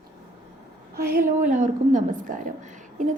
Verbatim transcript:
Hi hello എല്ലാവർക്കും നമസ്കാരം. ഇന്നത്തെ